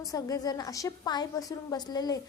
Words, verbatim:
सगळेजण असे पाय पसरून बसलेले